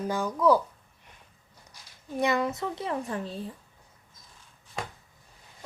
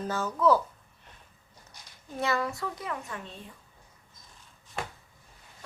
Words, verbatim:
안 나오고 그냥 소개 영상이에요.